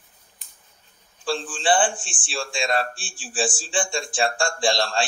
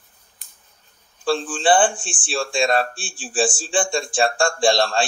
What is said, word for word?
Penggunaan fisioterapi juga sudah tercatat dalam